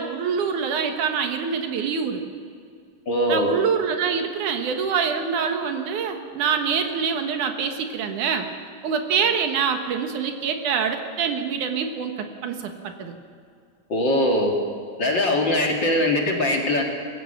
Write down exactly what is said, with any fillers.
உள்ளூர்ல தான் இருக்கேன். நான் இருந்தது வெளியூர். ஓ! நான் உள்ளூர்ல தான் இருக்கிறேன். எதுவா இருந்தாலும் வந்து நான் நேர்லயே வந்து நான் பேசிக்கிறேங்க. உங்க பேர் என்ன? அப்படின்னு சொல்லி கேட்ட அடுத்த நிமிடமே ஃபோன் கட் பண்ண ச பட்டது. ஓ! அதாவது அவங்க அடிச்சது வந்துட்டு பயத்துல